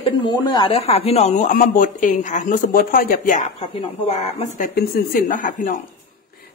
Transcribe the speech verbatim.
เป็นหมูเนื้อเด้อค่ะพี่น้องหนูเอามาบดเองค่ะหนูสมบดพ่อหยาบๆค่ะพี่น้องเพราะว่ามันจะเป็นสินๆเนาะค่ะพี่น้อง